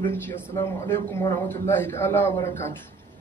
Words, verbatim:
Assalamu alaikum wa rahmatullahi ta'ala wa barakatuh.